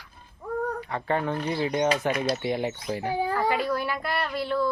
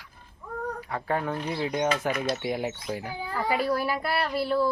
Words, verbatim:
అక్కడ నుంచి వీడియో సరిగ్గా తీయలేకపోయినా. అక్కడికి పోయినాక వీళ్ళు